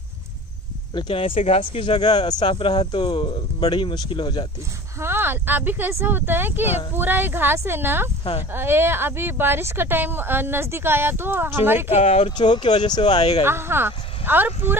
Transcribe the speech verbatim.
लेकिन ऐसे घास की जगह साफ रहा तो बड़ी मुश्किल हो जाती है। हाँ, अभी कैसा होता है कि हाँ। पूरा ये घास है ना, हाँ। ये अभी बारिश का टाइम नजदीक आया तो हमारे और चूहों की वजह से वो आएगा। हाँ, और पूरा